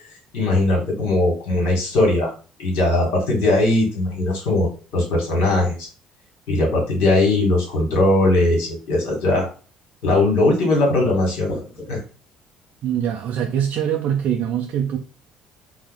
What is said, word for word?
imaginarte como, como una historia y ya a partir de ahí te imaginas como los personajes y ya a partir de ahí los controles y empiezas ya. La, lo último es la programación. Ya, o sea que es chévere porque digamos que tú